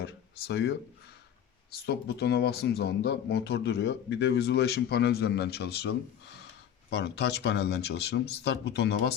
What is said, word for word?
sayıyor. Stop butonuna bastığım zaman da motor duruyor. Bir de Visualization panel üzerinden çalıştıralım. Pardon, touch panelden çalıştıralım. Start butonuna bas.